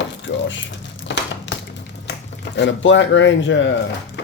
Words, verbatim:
Gosh. And a Black Ranger.